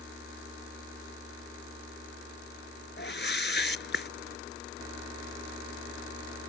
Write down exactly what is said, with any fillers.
(no speech)